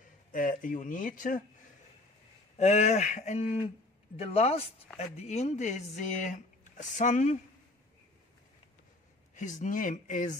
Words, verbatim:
uh, unit. Uh, and the last at the end is the son. His name is